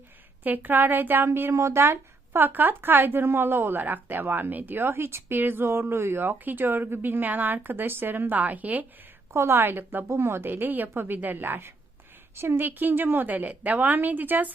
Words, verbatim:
Tekrar eden bir model fakat kaydırmalı olarak devam ediyor. Hiçbir zorluğu yok. Hiç örgü bilmeyen arkadaşlarım dahi kolaylıkla bu modeli yapabilirler. Şimdi ikinci modele devam edeceğiz.